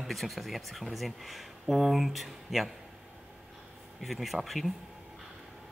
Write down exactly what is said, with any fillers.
beziehungsweise ihr habt es ja schon gesehen. Und ja, ich würde mich verabschieden.